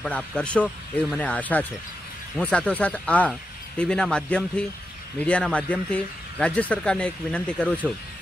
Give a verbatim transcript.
પણ આપ કરશો એવી મને આશા છે। હું સાથોસાથ આ ટીવીના માધ્યમથી, મીડિયાના માધ્યમથી રાજ્ય સરકારને એક વિનંતી કરું છું